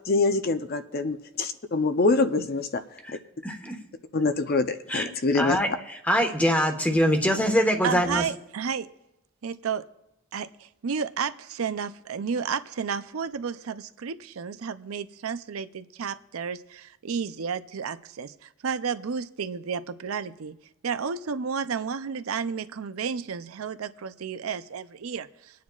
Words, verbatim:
ジュニア事件とかあって、父とかもう大喜びしてました。はい、こんなところで、はい、潰れました。はい。はい、じゃあ次は道代先生でございます。はい。はい。えっと、はい。New apps and new apps and affordable subscriptions have made translated chapters easier to access, further boosting their popularity. There are also more than one hundred anime conventions held across the U S every year.